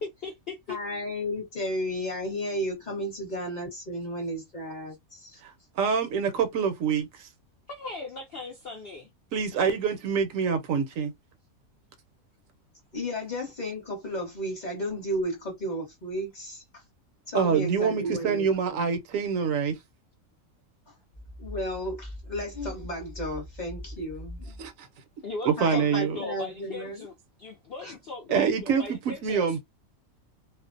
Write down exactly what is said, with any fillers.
Hi, Terry. I hear you're coming to Ghana soon. When is that? Um, in a couple of weeks. Hey, Nakai Sunday. Please, are you going to make me a ponche? Yeah, just saying couple of weeks. I don't deal with couple of weeks. Tell oh, do you want me to send you my itinerary? Well, let's talk back door. Thank you. You want to talk back door, but you came to you want to talk. Uh, you came to put me on